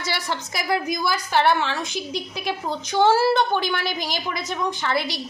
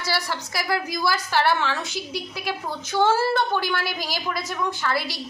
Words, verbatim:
যারা subscriber viewers তারা মানসিক দিক থেকে প্রচণ্ড পরিমাণে ভেঙে পড়েছে এবং শারীরিক